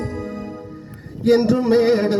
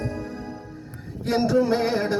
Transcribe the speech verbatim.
என்று மேடு